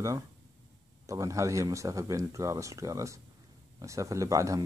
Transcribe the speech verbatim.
طبعا هذه هي المسافة بين التي ار اس والتي ار اس. المسافة اللي بعدها